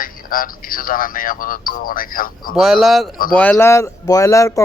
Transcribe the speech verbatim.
আর কিছু জানার নেই আপাতত, অনেক হেল্প। Broiler broiler broiler